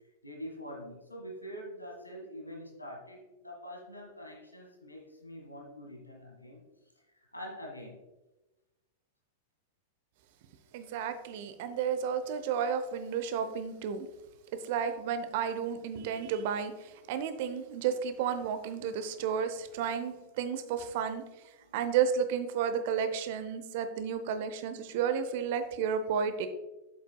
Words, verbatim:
ready for me. So before the sale even started, the personal connections makes me want to return again and again. Exactly, and there is also joy of window shopping too. It's like when I don't intend to buy anything, just keep on walking to the stores, trying things for fun, and just looking for the collections, at the new collections, which really feel like therapeutic.